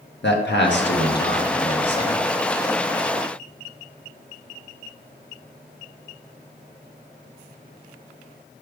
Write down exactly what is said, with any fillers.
that passed to me.